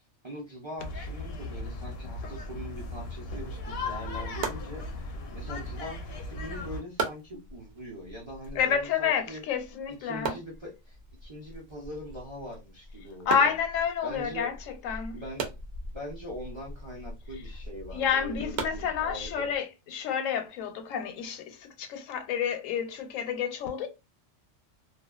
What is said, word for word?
Hani o cuma akşamını da böyle sanki hafta sonunun bir parçasıymış gibi değerlendirince mesela cuma günü böyle sanki uzuyor ya da hani Evet böyle evet sanki kesinlikle. ikinci bir pa- ikinci bir pazarın daha varmış gibi oluyor. Aynen öyle oluyor Bence gerçekten. ben bence ondan kaynaklı bir şey var Yani böyle biz bir mesela algı. şöyle şöyle yapıyorduk hani iş sık çıkış saatleri e, Türkiye'de geç olduğu